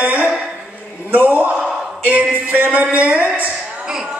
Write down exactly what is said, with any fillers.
nor effeminate,